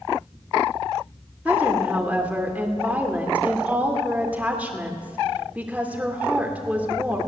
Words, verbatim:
Sudden, however, and violent in all her attachments, because her heart was warm